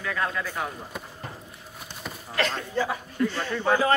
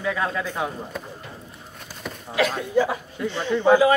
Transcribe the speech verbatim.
हाल का देखा हुआ ठीक बा ठीक बा।